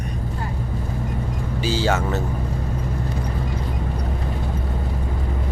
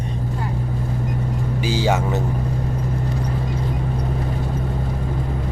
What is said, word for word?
ดีอย่างหนึ่ง